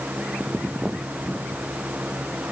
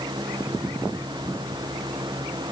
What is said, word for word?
(no speech)